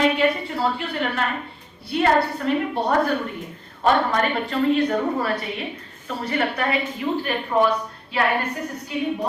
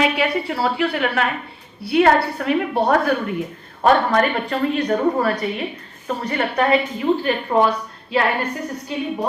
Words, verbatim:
कैसे चुनौतियों से लड़ना है, ये आज के समय में बहुत ज़रूरी है और हमारे बच्चों में ये ज़रूर होना चाहिए। तो मुझे लगता है कि यूथ रेड क्रॉस या एन एस एस इसके लिए बहुत